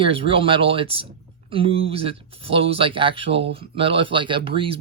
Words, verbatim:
Here's real metal. It's moves, it flows like actual metal. If like a breeze